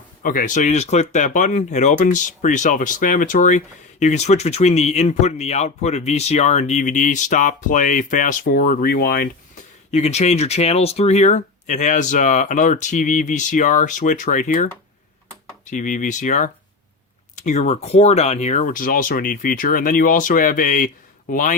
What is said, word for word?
Okay, so you just click that button, it opens, pretty self-exclamatory. You can switch between the input and the output of V C R and D V D, stop, play, fast forward, rewind. You can change your channels through here. It has uh, another T V V C R switch right here. T V V C R. You can record on here, which is also a neat feature. And then you also have a line